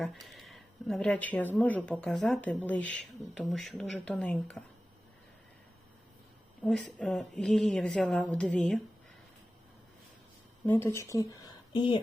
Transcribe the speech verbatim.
Навряд чи я зможу показати ближче, тому що дуже тоненька. Ось її я взяла в дві ниточки. І